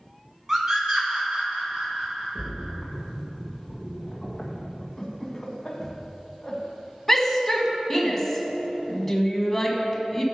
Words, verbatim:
Mister Penis, do you like eating